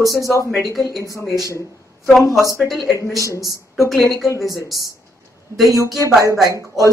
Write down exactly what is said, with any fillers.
sources of medical information from hospital admissions to clinical visits. The U K Biobank also